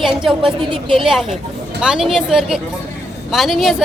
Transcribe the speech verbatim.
यांच्या उपस्थितीत केले आहे. माननीय स्वर्गीय माननीय